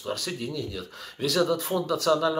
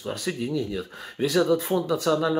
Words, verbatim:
Государства денег нет. Весь этот фонд национального